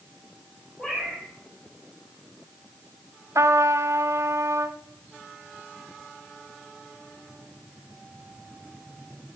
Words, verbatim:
(no speech)